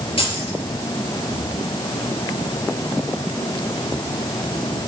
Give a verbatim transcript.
(no speech)